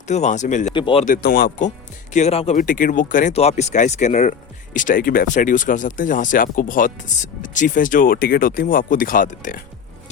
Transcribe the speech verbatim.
तो वहाँ से मिल जाए। टिप और देता हूँ आपको कि अगर आप कभी टिकट बुक करें तो आप स्काई स्कैनर इस टाइप की वेबसाइट यूज़ कर सकते हैं, जहाँ से आपको बहुत चीपेस्ट जो टिकट होती है वो आपको दिखा देते हैं।